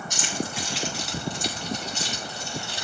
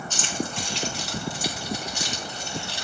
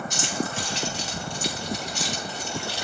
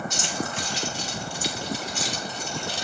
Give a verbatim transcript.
(no speech)